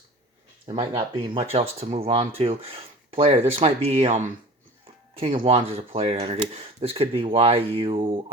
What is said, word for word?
There might not be much else to move on to. Player, this might be um, King of Wands as a player energy. This could be why you